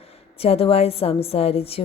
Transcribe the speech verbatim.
ചതുവായി സംസാരിച്ചു.